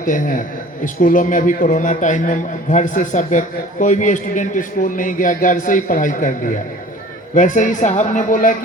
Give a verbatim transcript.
हैं। स्कूलों में अभी कोरोना टाइम में घर से सब कोई भी स्टूडेंट स्कूल नहीं गया, घर से ही पढ़ाई कर लिया। वैसे ही साहब ने बोला कि